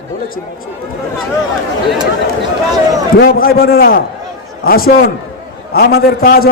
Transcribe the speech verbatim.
প্রিয় ভাই বোনেরা, আসুন আমাদের কাজ